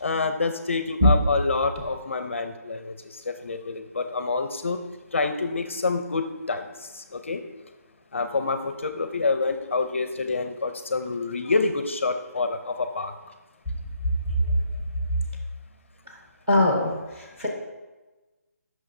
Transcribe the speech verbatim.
Uh, that's taking up a lot of my mental energies, definitely. Like, but I'm also trying to make some good times. Okay. Uh, for my photography, I went out yesterday and got some really good shot for, of a park. Oh,